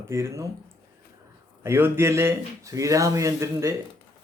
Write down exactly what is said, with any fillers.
നടത്തിയിരുന്നു. അയോധ്യയിലെ ശ്രീരാമചന്ദ്രൻ്റെ